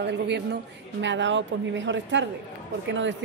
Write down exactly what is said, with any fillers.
del Gobierno me ha dado pues mi mejores tardes, ¿por qué no decir?